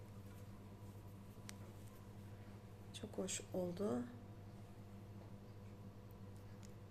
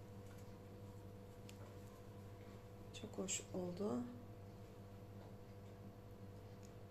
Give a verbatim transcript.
Çok hoş oldu.